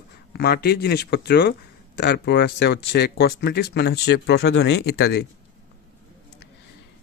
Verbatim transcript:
মাটির জিনিসপত্র, তারপর আছে হচ্ছে কসমেটিক্স মানে হচ্ছে প্রসাধনী ইত্যাদি।